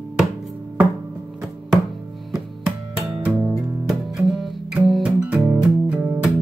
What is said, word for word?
(no speech)